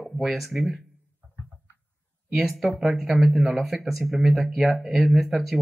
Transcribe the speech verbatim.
voy a escribir. Y esto prácticamente no lo afecta, simplemente aquí en este archivo